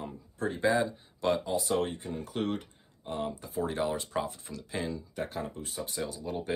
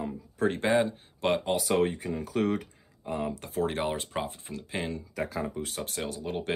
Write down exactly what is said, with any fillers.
um, pretty bad, but also you can include um, the forty dollars profit from the pin. That kind of boosts up sales a little bit.